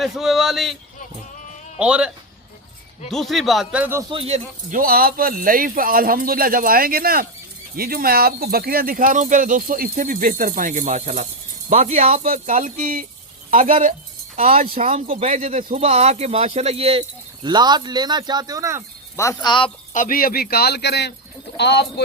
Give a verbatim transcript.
हुए वाली। और दूसरी बात, पहले दोस्तों ये जो आप लाइफ अल्हम्दुलिल्लाह जब आएंगे ना, ये जो मैं आपको बकरियां दिखा रहा हूँ पहले दोस्तों, इससे भी बेहतर पाएंगे माशाल्लाह। बाकी आप कल की अगर आज शाम को बैठ जाते, सुबह आके माशाल्लाह ये लाद लेना चाहते हो ना, बस आप अभी अभी कॉल करें तो आपको